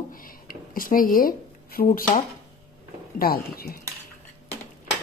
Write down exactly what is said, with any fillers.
इसमें ये फ्रूट्स आप डाल दीजिए।